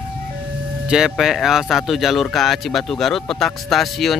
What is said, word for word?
J P L satu jalur K A Cibatu Garut, petak stasiun